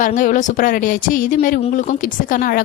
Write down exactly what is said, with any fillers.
பாருங்கள் எவ்வளோ சூப்பராக ரெடி ஆயிடுச்சு. இதுமாரி உங்களுக்கும் கிட்ஸுக்கான அழகாக